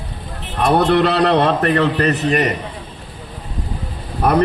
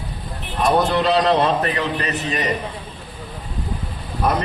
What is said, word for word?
அவதூறான வார்த்தைகள் பேசிய